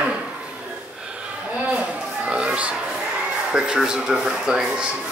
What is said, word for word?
Uh, there's some pictures of different things.